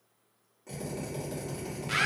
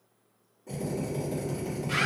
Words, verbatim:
(no speech)